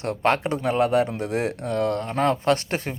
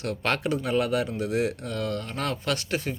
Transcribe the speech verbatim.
So பார்க்குறதுக்கு நல்லா தான் இருந்தது. ஆனால் ஃபஸ்ட்டு ஃபிஃப்த்